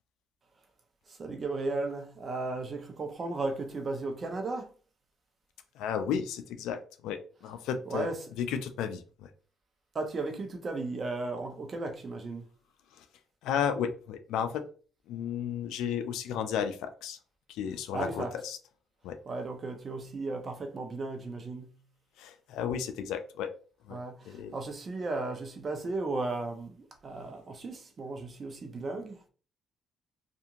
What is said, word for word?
Salut Gabriel. Euh, j'ai cru comprendre que tu es basé au Canada. Ah oui, c'est exact. Oui. En fait, euh, Ouais, c'est- vécu toute ma vie. Ouais. ah, tu as vécu toute ta vie euh, en- au Québec, j'imagine. Ah oui, oui. Ben, en fait, hmm, j'ai aussi grandi à Halifax, qui est sur À la côte Halifax. est. Oui. Ouais, donc euh, tu es aussi euh, parfaitement bilingue, j'imagine. Ah oui, c'est exact. Ouais. Ouais. Ouais. Et- Alors je suis, euh, je suis basé au, euh, euh, en Suisse. Bon, je suis aussi bilingue.